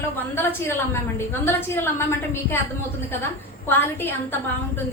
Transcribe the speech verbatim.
వందల చీరలు అమ్మామండి. వందల చీరలు అమ్మామంటే మీకే అర్థమవుతుంది కదా క్వాలిటీ అంత బాగుంటుంది.